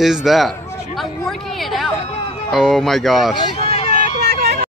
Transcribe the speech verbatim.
Is that? I'm working it out. Oh my gosh.